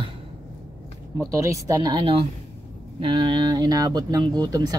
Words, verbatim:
motorista na ano na inaabot ng gutom sa